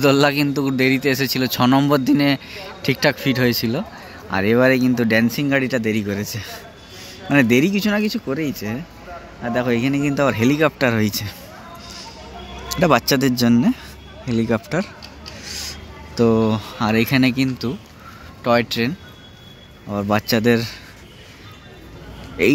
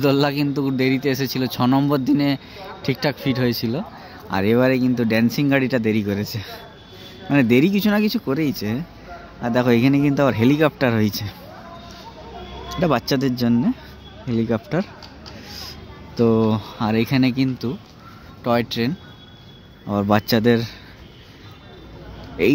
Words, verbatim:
দোল্লা কিন্তু দেরিতে এসেছিল, ছ নম্বর দিনে ঠিকঠাক ফিট হয়েছিল, আর এবারে কিন্তু ড্যান্সিং গাড়িটা দেরি করেছে, মানে দেরি কিছু না কিছু করেইছে। আর দেখো এখানে কিন্তু আবার হেলিকপ্টার হয়েছে, এটা বাচ্চাদের জন্যে হেলিকপ্টার। তো আর এখানে কিন্তু টয় ট্রেন, আবার বাচ্চাদের